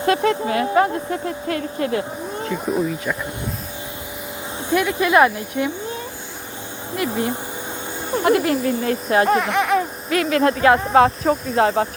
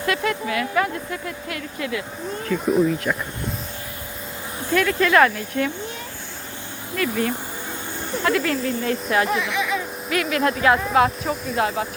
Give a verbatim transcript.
Sepet mi? Bence sepet tehlikeli. Çünkü uyuyacak. Tehlikeli anneciğim. Ne bileyim. Hadi bin bin neyse ya kızım. Bin bin hadi gel. Bak çok güzel bak.